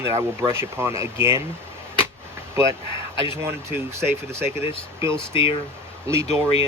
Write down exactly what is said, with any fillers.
that I will brush upon again. But I just wanted to say, for the sake of this, Bill Steer, Lee Dorian,